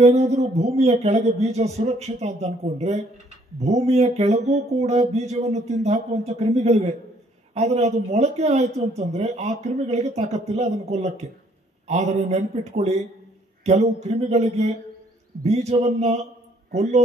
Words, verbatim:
ಏನಾದರೂ ಭೂಮಿಯ ಕೆಳಗೆ ಬೀಜ ಸುರಕ್ಷಿತ ಅಂತ ಅಂದ್ಕೊಂಡ್ರೆ ಭೂಮಿಯ ಕೆಳಗೂ ಕೂಡ ಬೀಜವನ್ನು ತಿಂದು ಹಾಕುವಂಥ ಕ್ರಿಮಿಗಳಿವೆ. ಆದರೆ ಅದು ಮೊಳಕೆ ಆಯಿತು ಅಂತಂದರೆ ಆ ಕ್ರಿಮಿಗಳಿಗೆ ತಾಕತ್ತಿಲ್ಲ ಅದನ್ನು ಕೊಲ್ಲಕ್ಕೆ. ಆದರೆ ನೆನಪಿಟ್ಕೊಳ್ಳಿ, ಕೆಲವು ಕ್ರಿಮಿಗಳಿಗೆ ಬೀಜವನ್ನು ಕೊಲ್ಲೋ